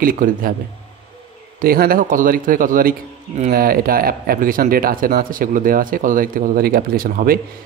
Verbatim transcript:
Click করে দিতে হবে। তো এখানে দেখো কত তারিখ থেকে কত তারিখ এটা অ্যাপ্লিকেশান ডেট আছে না আছে সেগুলো দেওয়া আছে, কত তারিখ থেকে কত তারিখ অ্যাপ্লিকেশান হবে